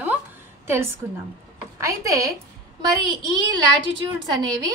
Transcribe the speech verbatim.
తెలుసుకుందాం. అయితే మరి ఈ లాటిట్యూడ్స్ అనేవి